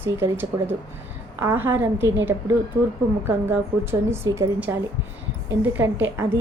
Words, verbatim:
స్వీకరించకూడదు. ఆహారం తినేటప్పుడు తూర్పు ముఖంగా కూర్చొని స్వీకరించాలి. ఎందుకంటే అది